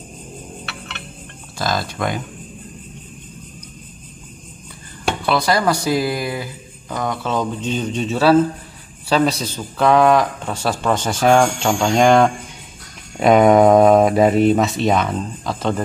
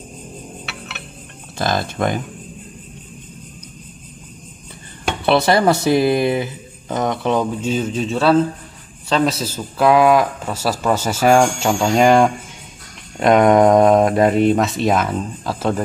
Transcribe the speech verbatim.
Kita cobain. Kalau saya masih uh, kalau jujur-jujuran saya masih suka proses-prosesnya, contohnya uh, dari Mas Ian atau dari